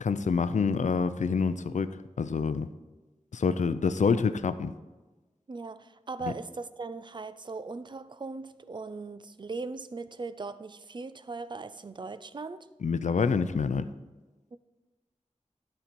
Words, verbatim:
kannst du machen äh, für hin und zurück. Also das sollte, das sollte klappen. Ja, aber ist das dann halt so Unterkunft und Lebensmittel dort nicht viel teurer als in Deutschland? Mittlerweile nicht mehr, nein.